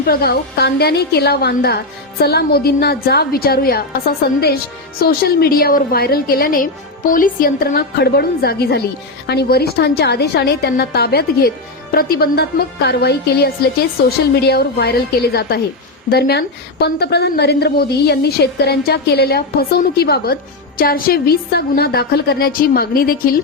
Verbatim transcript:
पिंपळगाव कांद्याने केला वांदा, चला मोदींना जाब विचारूया असा संदेश सोशल मीडियावर व्हायरल केल्याने पोलीस यंत्रणा खडबडून जागी झाली आणि वरिष्ठांच्या आदेशाने त्यांना ताब्यात घेत प्रतिबंधात्मक कारवाई केली असल्याचे सोशल मीडियावर व्हायरल केले जात आहे। दरम्यान पंतप्रधान नरेंद्र मोदी यांनी शेतकऱ्यांच्या केलेल्या फसवणुकीबाबत चारशे वीस चा गुन्हा दाखल करण्याची मागणी देखील